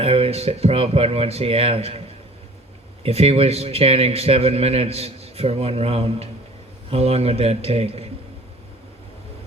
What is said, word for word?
I was, Prabhupada once he asked, if he was chanting seven minutes for one round, how long would that take?